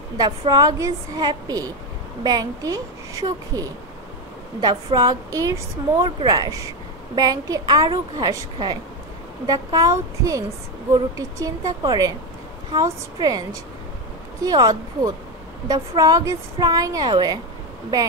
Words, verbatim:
The frog is happy. ব্যাঙটি সুখী। The frog eats more grass. ব্যাঙটি আরও ঘাস খায়। The cow thinks. গরুটি চিন্তা করে। How strange. কি অদ্ভুত। The frog is flying away.